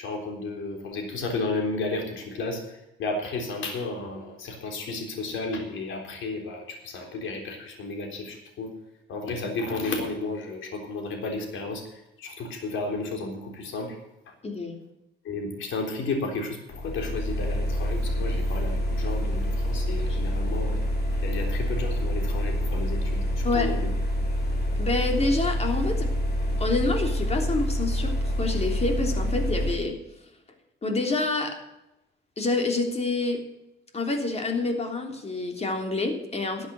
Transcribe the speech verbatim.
je rencontre de, enfin, on est tous un peu dans la même galère, toute une classe, mais après c'est un peu un certain suicide social et après bah, du coup, ça a un peu des répercussions négatives, je trouve. En vrai, ça dépend des gens et moi je ne recommanderais pas l'expérience, surtout que tu peux faire la même chose en beaucoup plus simple. Mhm. Et j'étais intrigué par quelque chose. Pourquoi tu as choisi d'aller à l'étranger? Parce que moi j'ai parlé à beaucoup de gens de France et généralement il y a très peu de gens qui vont à l'étranger pour faire les études. Surtout, Ouais. euh, Ben déjà, alors en fait, honnêtement, je suis pas cent pour cent sûre pourquoi je l'ai fait, parce qu'en fait, il y avait... Bon, déjà, j'avais, j'étais... En fait, j'ai un de mes parents qui, qui est anglais, et en fait,